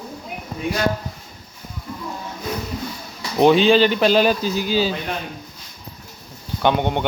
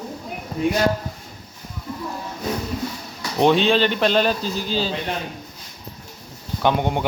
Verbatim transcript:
ठीक है ਉਹੀ ਆ ਜਿਹੜੀ ਪਹਿਲਾਂ ਲਿਆਤੀ ਸੀਗੀ ਇਹ ਕੰਮ ਕੁਮ